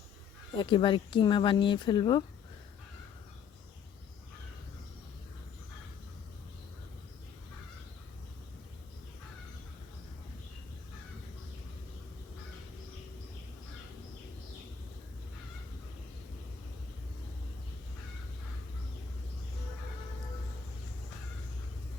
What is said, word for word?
একেবারে কিমা বানিয়ে ফেলবো।